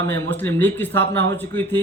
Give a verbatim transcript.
में मुस्लिम लीग की स्थापना हो चुकी थी।